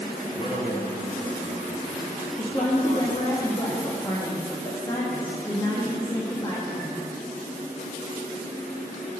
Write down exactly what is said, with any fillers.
He's going to the last bus for parking, but Simon is denying to say goodbye to him.